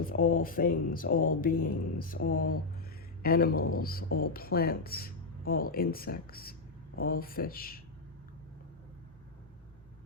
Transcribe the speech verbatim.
with all things, all beings, all animals, all plants, all insects, all fish.